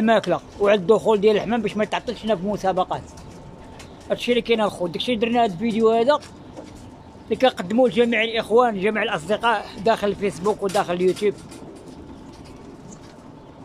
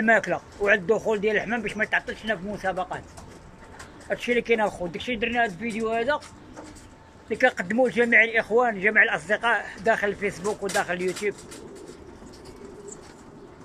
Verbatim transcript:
الماكله وعلى الدخول ديال الحمام باش ما يتعطلش لنا في المسابقات. هادشي اللي كاين الخو. داكشي اللي درنا هاد الفيديو هذا اللي كنقدموه لجميع الاخوان جميع الاصدقاء داخل الفيسبوك وداخل اليوتيوب.